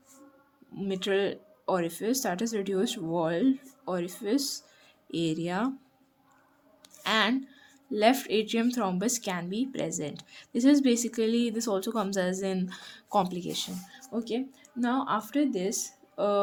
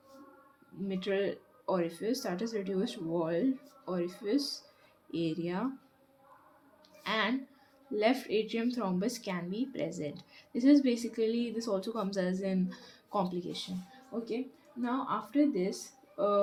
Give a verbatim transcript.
mitral orifice, that is reduced wall orifice area, and left atrium thrombus can be present. This is basically, this also comes as in complication. Okay, now after this, uh,